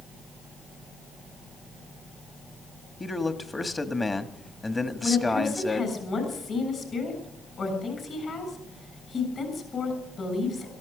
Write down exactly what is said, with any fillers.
Peter looked first at the man and then at the sky and said, "When a person has once seen a spirit, or thinks he has, he thenceforth believes it,